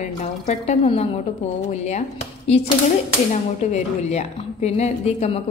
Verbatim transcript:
ഉണ്ടാവും, പെട്ടെന്നൊന്നും അങ്ങോട്ട് പോവില്ല, ഈച്ചകൾ പിന്നെ അങ്ങോട്ട് വരില്ല. പിന്നെ ഇതിലേക്ക് നമുക്ക്